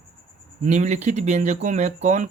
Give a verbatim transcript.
निम्नलिखित व्यंजकों में कौन